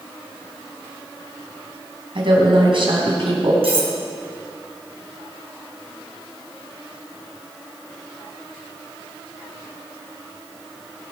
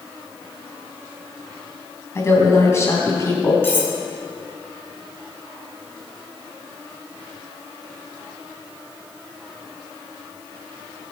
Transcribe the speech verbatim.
I don't really like shoppy people.